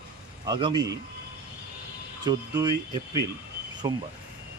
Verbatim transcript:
আগামী চোদ্দোই এপ্রিল সোমবার